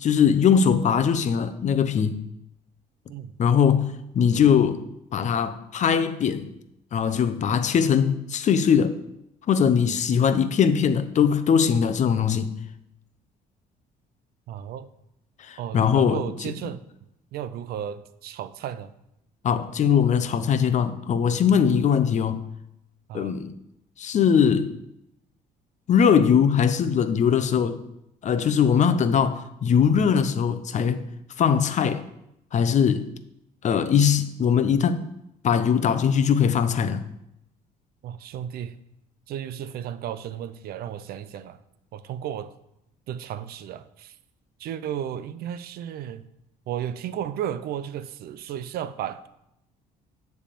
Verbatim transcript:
就是用手拔就行了那个皮，嗯然后你就把它拍扁，然后就把它切成碎碎的，或者你喜欢一片片的都都行的这种东西。好哦，然然后接后着要如何炒菜呢？好，进入我们的炒菜阶段。哦，我先问你一个问题哦，好，嗯，是热油还是冷油的时候？呃，就是我们要等到油热的时候才放菜，还是呃一我们一旦把油倒进去就可以放菜了？哇，兄弟，这又是非常高深的问题啊，让我想一想啊。我通过我的常识啊，就应该是我有听过"热锅"这个词，所以是要把